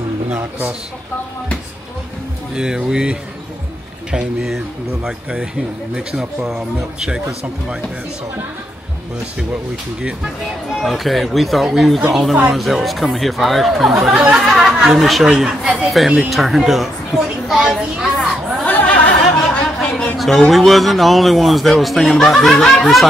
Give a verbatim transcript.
Narcos. Yeah, we came in, looked like they mixing up a milkshake or something like that. So we'll see what we can get. Okay, we thought we was the only ones that was coming here for ice cream, but it, let me show you, family turned up. So we wasn't the only ones that was thinking about this. this